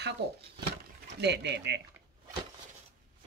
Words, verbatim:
하고 네네네